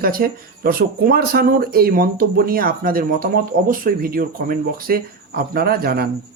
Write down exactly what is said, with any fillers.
আছে দর্শক, কুমার শানুর এই মন্তব্য নিয়ে আপনাদের মতামত অবশ্যই ভিডিওর কমেন্ট বক্সে আপনারা জানান।